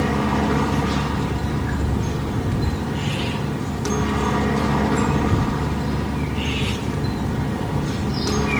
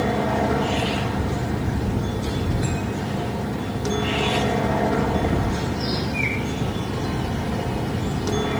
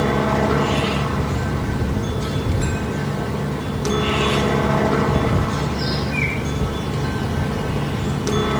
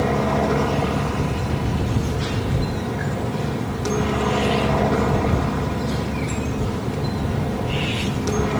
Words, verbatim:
(no speech)